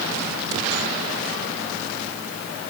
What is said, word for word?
(no speech)